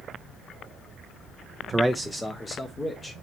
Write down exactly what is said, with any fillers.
Teresa saw herself rich.